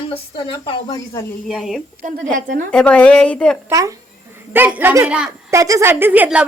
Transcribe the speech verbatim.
मस्त ना पावभाजी चाललेली आहे. द्यायचं ना हे बघा हे इथे काय त्याच्यासाठीच घेतला